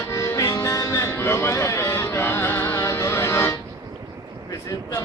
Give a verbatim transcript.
Presenta